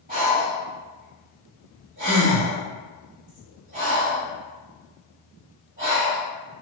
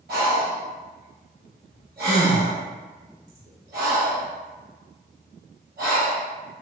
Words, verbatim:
(no speech)